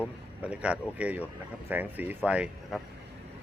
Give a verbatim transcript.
บรรยากาศโอเคอยู่นะครับแสงสีไฟนะครับ